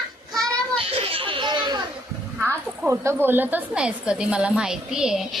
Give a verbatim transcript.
हा, तू खोटं बोलतच नाहीस कधी, मला माहिती आहे.